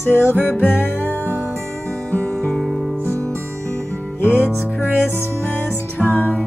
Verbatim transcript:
Silver bells, it's Christmas time.